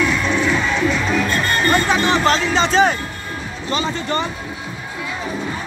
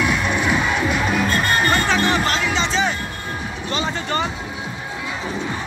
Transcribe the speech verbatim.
তোমার বালিটা আছে, জল আছে, জল।